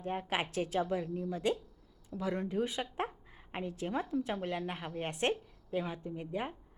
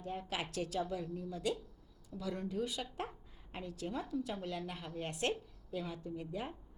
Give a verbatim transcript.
त्या काचेच्या बरणीमध्ये भरून ठेवू शकता आणि जेव्हा तुमच्या मुलांना हवे असेल तेव्हा तुम्ही द्या.